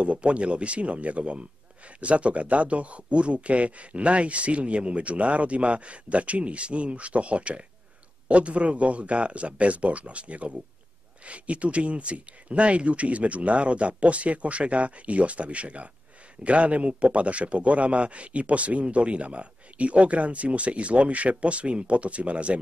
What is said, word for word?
ponijelo visinom njegovom. Zato ga dadoh u ruke najsilnijemu među narodima da čini s njim što hoće. Odvrgoh ga za bezbožnost njegovu. I tuđinci, najljuči između naroda, posjekoše ga i ostaviše ga. Grane mu popadaše po gorama i po svim dolinama, i ogranci mu se izlomiše po svim potocima na zemlji.